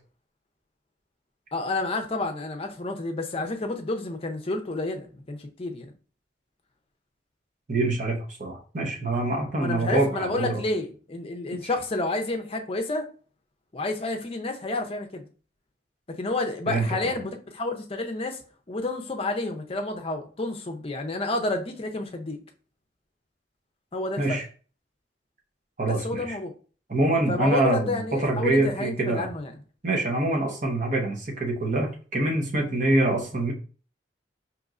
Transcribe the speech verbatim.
اه انا معاك طبعا، انا معاك في النقطه دي، بس على فكره بوت الدوجز ما كان سيولته قليله، ما كانش كتير يعني. دي مش عارفها بصراحة. ماشي، أنا ما ما انا مش عارف، ما انا بقول لك أتوقع. ليه ال ال الشخص لو عايز يعمل حاجه كويسه وعايز فعلا يفيد الناس هيعرف يعمل كده. لكن هو بقى فهمت حاليا اه. البوتات بتحاول تستغل الناس وتنصب عليهم، الكلام واضح اهو، تنصب يعني انا اقدر اديك لكن مش هديك. هو ده الفرق. ماشي، بس خلاص هو ده ماشي. الموضوع. عموما فموضوع انا البوتات ده يعني ايه، الفتره حاول انت الجايه في الحقيقه تبعد كده. عنه يعني. ماشي، انا عموما اصلا هبعد عن السكه دي كلها، كمان سمعت ان هي اصلا